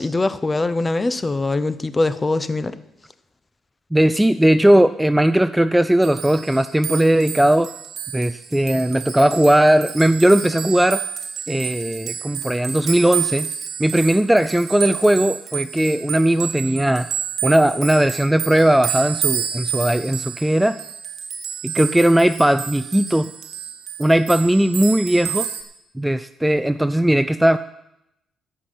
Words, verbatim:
¿Y tú has jugado alguna vez o algún tipo de juego similar? De sí, de hecho, eh, Minecraft creo que ha sido de los juegos que más tiempo le he dedicado. Este, me tocaba jugar, me, yo lo empecé a jugar eh, como por allá en dos mil once. Mi primera interacción con el juego fue que un amigo tenía una, una versión de prueba bajada en su, en su, en su, ¿qué era? Y creo que era un iPad viejito, un iPad mini muy viejo. De este, entonces miré que estaba